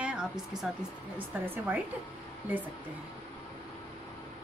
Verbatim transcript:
आप इसके साथ इस, इस तरह से वाइट ले सकते हैं।